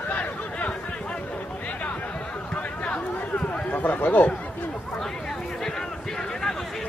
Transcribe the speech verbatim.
Va para juego.